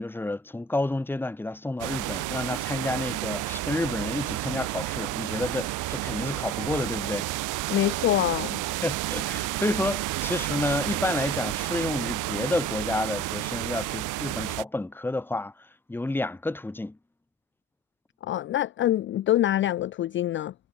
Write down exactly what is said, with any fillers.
就是从高中阶段给他送到日本，让他参加那个跟日本人一起参加考试，你觉得这这肯定是考不过的，对不对？没错啊。所以说，其实呢，一般来讲，适用于别的国家的学生要去日本考本科的话，有两个途径。哦，那嗯，都哪两个途径呢？